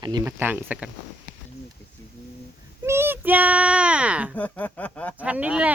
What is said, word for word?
อันนี้มาตั้งสักกันมีจ้าฉันนี่แหละ